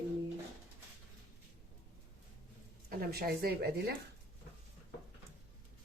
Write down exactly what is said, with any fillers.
انا مش عايزاه يبقى دلع،